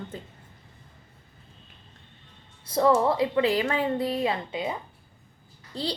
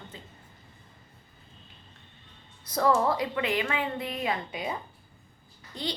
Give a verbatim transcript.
so ఇప్పుడు ఏమైంది అంటే ఈ